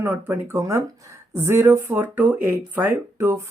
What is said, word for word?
Note பண்ணிக்கோங்க. Zero four two eight five two